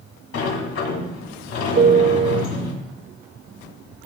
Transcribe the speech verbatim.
(no speech)